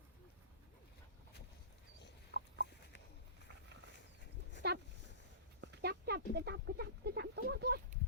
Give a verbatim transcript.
จับจับจับกระจับกระจับกระจับตัวตัว